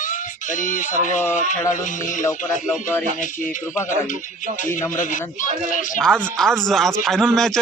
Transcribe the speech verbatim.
तरी सर्व खेळाडूंनी लवकरात लवकर येण्याची कृपा करावी ही नम्र विनंती. आज आज आज फायनल मॅच